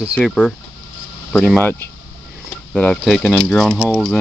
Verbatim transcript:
The super, pretty much, that I've taken and drilled holes in.